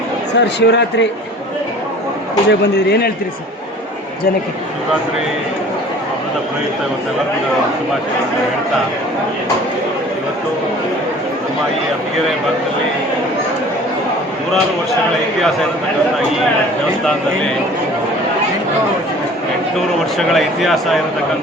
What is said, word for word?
Sir Shivaratri ಪೂಜೆ ಬಂದಿದ್ರಿ, ಏನು ಹೇಳ್ತೀರಿ ಸರ್ ಜನಕ್ಕೆ? ಶಿವರಾತ್ರಿ ಹಬ್ಬದ ಪ್ರಯುಕ್ತ ಇವತ್ತೆಲ್ಲರಿಗೂ ಶುಭಾಶಯಗಳನ್ನು ಹೇಳ್ತಾ, ಇವತ್ತು ನಮ್ಮ ಈ ಅಬ್ಬಿಗೆರೆ ಭಾಗದಲ್ಲಿ ನೂರಾರು ವರ್ಷಗಳ ಇತಿಹಾಸ ಇರತಕ್ಕಂಥ ಈ ದೇವಸ್ಥಾನದಲ್ಲಿ ಎಂಟುನೂರು ವರ್ಷಗಳ ಇತಿಹಾಸ ಇರತಕ್ಕಂಥ